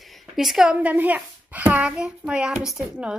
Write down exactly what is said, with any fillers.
Vi skal åbne den her pakke, hvor jeg har bestilt noget.